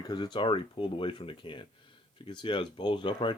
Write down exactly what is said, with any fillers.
because it's already pulled away from the can. If you can see how it's bulged up right